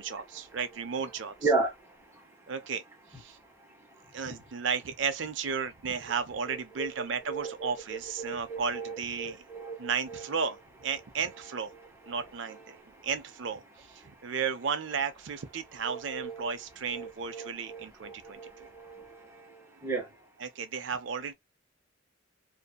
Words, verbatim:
jobs, right? Remote jobs. Yeah. Okay. Uh, like Accenture, they have already built a metaverse office uh, called the ninth floor, a- nth floor, not ninth, nth floor, where one lakh fifty thousand employees trained virtually in twenty twenty-two. Yeah. Okay, they have already